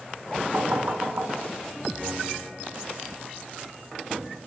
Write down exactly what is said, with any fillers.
(no speech)